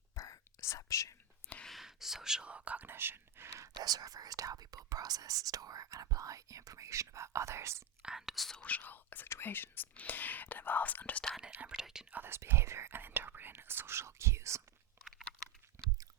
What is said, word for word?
perception. Social cognition. This refers to how people process, store, and apply information about others and social situations. It involves understanding and predicting others' behaviour and interpreting social cues.